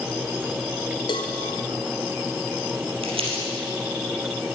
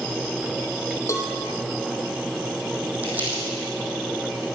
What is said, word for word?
(no speech)